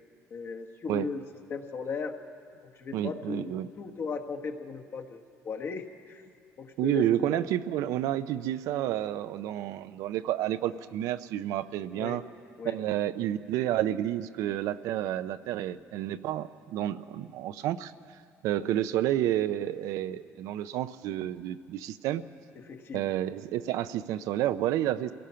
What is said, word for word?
euh, sur Oui, le système solaire. Donc, je vais pas oui, oui, tout, oui. tout te raconter pour ne pas te spoiler. Donc, je te Oui, je laisse. connais un petit peu. On a étudié ça euh, dans, dans l'école, à l'école primaire, si je me rappelle Oui, bien. oui, Euh, il disait à l'église que la Terre, la Terre, est- elle n'est pas dans, au centre, euh, que le Soleil est, est dans le centre de- de- du système. effectivement. Euh, et c'est un système solaire. Voilà, il a fait